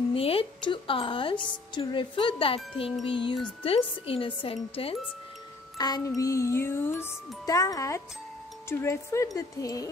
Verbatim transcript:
need to us to refer that thing, we use this in a sentence, and we use that to refer the thing